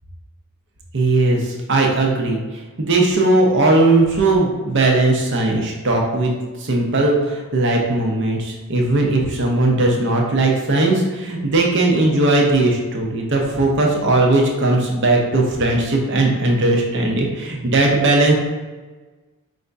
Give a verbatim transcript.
Yes, I agree. They show also balance science talk with simple life moments. Even if someone does not like science, they can enjoy the story. The focus always comes back to friendship and understanding. That balance